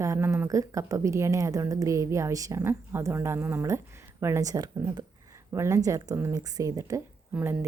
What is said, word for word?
കാരണം നമുക്ക് കപ്പ ബിരിയാണി ആയതുകൊണ്ട് ഗ്രേവി ആവശ്യമാണ്. അതുകൊണ്ടാണ് നമ്മൾ വെള്ളം ചേർക്കുന്നത്. വെള്ളം ചേർത്തൊന്ന് മിക്സ് ചെയ്തിട്ട് നമ്മൾ എന്ത്